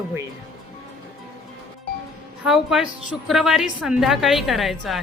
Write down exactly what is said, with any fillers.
होईल. हा उपास शुक्रवारी संध्याकाळी करायचा आहे.